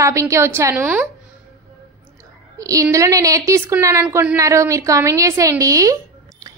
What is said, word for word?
షాపింగ్కి వచ్చాను. ఇందులో నేను ఏది తీసుకున్నాను అనుకుంటున్నారో మీరు కామెంట్ చేసేయండి.